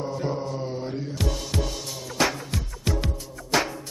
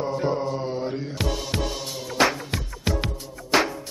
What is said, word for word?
party.